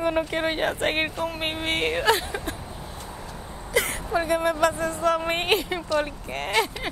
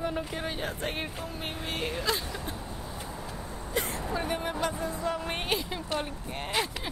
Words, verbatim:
No quiero ya seguir con mi vida. ¿Por qué me pasa eso a mí? ¿Por qué?